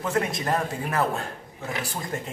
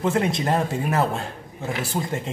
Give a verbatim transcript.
Después de la enchilada pedí un agua, pero resulta que